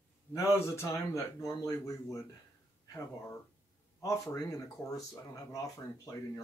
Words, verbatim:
Now is the time that normally we would have our offering, and of course I don't have an offering plate in your